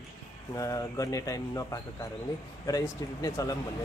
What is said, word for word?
गर्ने टाइम नपाएको कारणले एउटा इन्स्टिट्युट नै चलाऊँ भन्ने